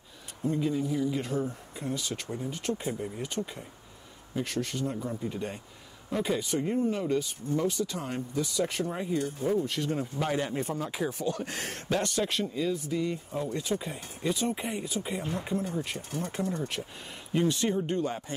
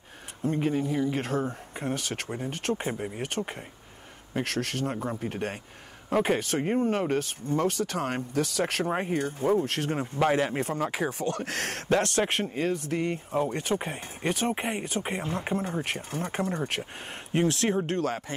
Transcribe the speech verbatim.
Let me get in here and get her kind of situated. It's okay, baby. It's okay. Make sure she's not grumpy today. Okay, so you'll notice most of the time, this section right here, whoa, she's going to bite at me if I'm not careful. That section is the, oh, it's okay. It's okay. It's okay. I'm not coming to hurt you. I'm not coming to hurt you. You can see her dewlap hanging.